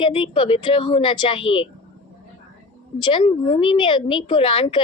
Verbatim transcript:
अत्यधिक पवित्र होना चाहिए। जन्मभूमि में अग्नि पुराण